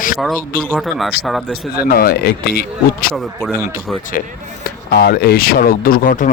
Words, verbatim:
সড়ক দুর্ঘটনা সারা দেশে যেন একটি উৎসবে পরিণত হয়েছে। আর এই সড়ক দুর্ঘটনা